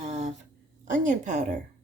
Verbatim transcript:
of onion powder.